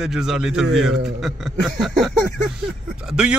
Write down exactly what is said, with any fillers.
Edges are little yeah. weird. Do you